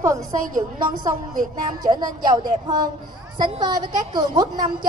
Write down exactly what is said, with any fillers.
phần xây dựng non sông Việt Nam trở nên giàu đẹp hơn, sánh vai với các cường quốc nam châu.